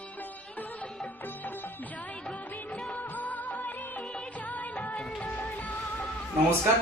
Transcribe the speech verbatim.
নমস্কার,